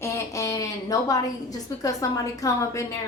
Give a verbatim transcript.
And, and nobody, just because somebody come up in there